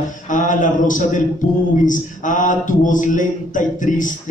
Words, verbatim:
a la rosa del pubis, a tu voz lenta y triste.